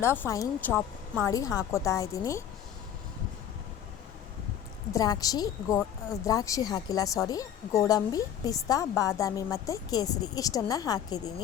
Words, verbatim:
Fine chop ಮಾಡಿ ಹಾಕೋತಾ ಇದ್ದೀನಿ. ದ್ರಾಕ್ಷಿ ಗೋ ದ್ರಾಕ್ಷಿ ಹಾಕಿಲ್ಲ ಸಾರಿ ಗೋಡಂಬಿ, ಪಿಸ್ತಾ, ಬಾದಾಮಿ ಮತ್ತು ಕೇಸರಿ ಇಷ್ಟನ್ನು ಹಾಕಿದ್ದೀನಿ.